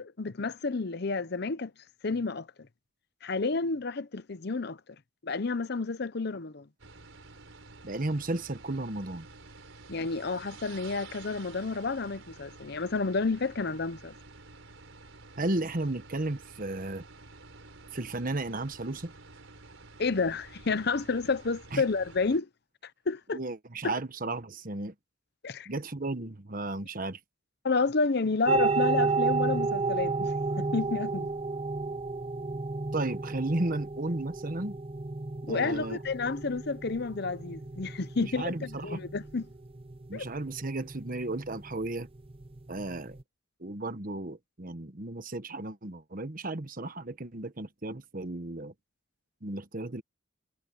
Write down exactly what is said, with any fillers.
بتمثل، هي زمان كانت في السينما اكتر، حاليا راحت التلفزيون اكتر، بقى ليها مثلا مسلسل كل رمضان. بقى ليها مسلسل كل رمضان. يعني اه حاسه ان هي كذا رمضان ورا بعض عملت مسلسل، يعني مثلا رمضان اللي فات كان عندها مسلسل. هل احنا بنتكلم في في الفنانة إنعام سالوسة؟ ايه ده؟ يعني عامله لسه في وسط الأربعين؟ يعني مش عارف بصراحة، بس يعني جت في بالي فمش عارف. انا اصلا يعني لا اعرف لها لا افلام ولا مسلسلات يعني بجد. طيب خلينا نقول مثلا وايه آه علاقه انعام سالوسة بكريم عبد العزيز؟ يعني ايه مش اللي عارف انت بصراحة، بتقوله ده؟ مش عارف، بس هي جت في دماغي قلت أبحوية. آه وبرضو يعني ما مثلتش حاجة من قريب، مش عارف بصراحة، لكن ده كان اختيار في ال... من الاختيارات